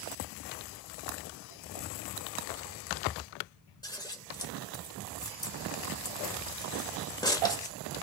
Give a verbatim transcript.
(no speech)